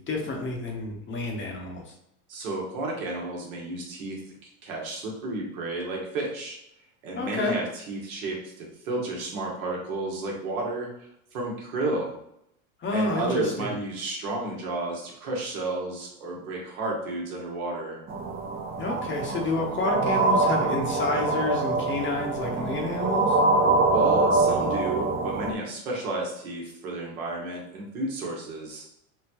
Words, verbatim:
differently than land animals? So aquatic animals may use teeth to catch slippery prey like fish, and many Okay. have teeth shaped to filter smart particles like water from krill. And Oh, others might interesting. use strong jaws to crush shells or break hard foods underwater. Okay, so do aquatic animals have incisors and canines like land animals? Well, some do, but many have specialized teeth for their environment and food sources.